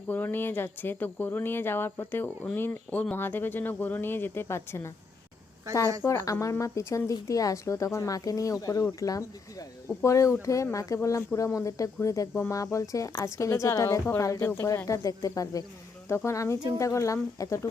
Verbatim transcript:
গরু নিয়ে যাচ্ছে, তো গরু নিয়ে যাওয়ার পথে উনি ওর মহাদেবের জন্য গরু নিয়ে যেতে পারছে না। তারপর আমার মা পিছন দিক দিয়ে আসলো, তখন মাকে নিয়ে উপরে উঠলাম। উপরে উঠে মাকে বললাম পুরো মন্দিরটা ঘুরে দেখবো। মা বলছে আজকে নিচেটা দেখো, কালকে উপরেরটা দেখতে পারবে। তখন আমি চিন্তা করলাম এতটুকু